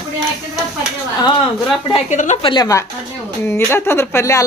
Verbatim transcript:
ಹಾಂ ಗುರ ಪುಡಿ ಹಾಕಿದ್ರೆ ಪಲ್ಯ ಬಾ ಇದಾತಂದ್ರೆ ಪಲ್ಯ